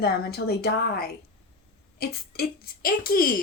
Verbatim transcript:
them until they die. It's it's icky.